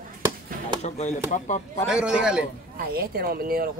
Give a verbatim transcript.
Choco, dile papá, papá. Negro, dígale. Ay, este no ha venido los